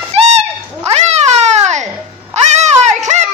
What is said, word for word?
Ej, ej, ej, ej,